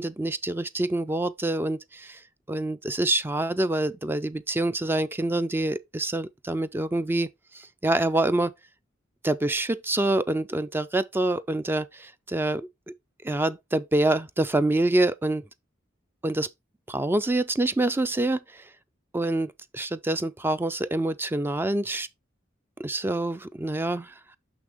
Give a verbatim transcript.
nicht die richtigen Worte und und es ist schade, weil weil die Beziehung zu seinen Kindern, die ist da damit irgendwie ja, er war immer der Beschützer und und der Retter und der der ja, der Bär der Familie und und das brauchen sie jetzt nicht mehr so sehr und stattdessen brauchen sie emotionalen st so, na ja